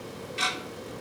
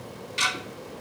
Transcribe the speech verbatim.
(no speech)